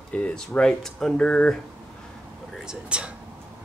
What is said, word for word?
is right under, where is it?